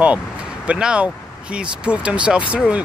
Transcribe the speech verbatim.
home. But now he's proved himself through